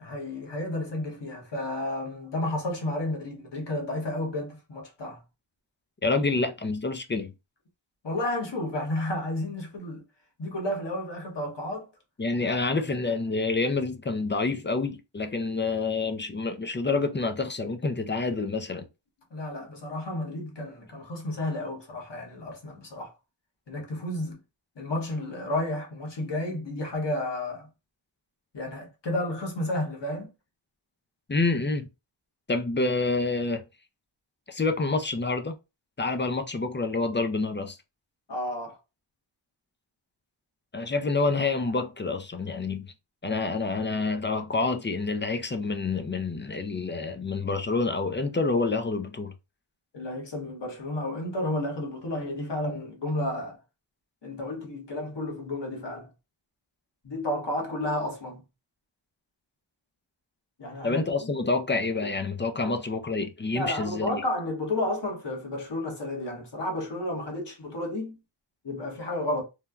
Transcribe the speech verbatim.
هي... هيقدر يسجل فيها، فده ما حصلش مع ريال مدريد. مدريد كانت ضعيفه قوي بجد في الماتش بتاعها. يا راجل لا، ما تقولش كده. والله هنشوف احنا عايزين نشوف ال... دي كلها في الاول وفي الاخر توقعات. يعني انا عارف ان ان ريال مدريد كان ضعيف قوي، لكن آه، مش م- مش لدرجه انها تخسر، ممكن تتعادل مثلا. لا لا بصراحة مدريد كان كان خصم سهل قوي بصراحة، يعني الأرسنال بصراحة إنك تفوز الماتش الرايح والماتش الجاي دي, دي حاجة، يعني كده الخصم سهل فاهم. امم طب آه، سيبك من ماتش النهارده، تعال بقى الماتش بكره اللي هو ضرب النار اصلا. اه انا شايف ان هو نهائي مبكر اصلا يعني. انا انا انا توقعاتي ان اللي هيكسب من من ال- من برشلونه او انتر هو اللي هياخد البطوله. اللي هيكسب من برشلونة أو إنتر هو اللي هياخد البطولة، هي دي فعلا جملة. أنت قلت الكلام كله في الجملة دي فعلا. دي توقعات كلها أصلا، يعني طب انت هنبقى. اصلا متوقع ايه بقى؟ يعني متوقع ماتش بكره ي- لا لا يمشي أنا ازاي؟ متوقع إن البطولة أصلا في في برشلونة السنة دي، يعني بصراحة برشلونة لو ما خدتش البطولة دي يبقى في حاجة غلط.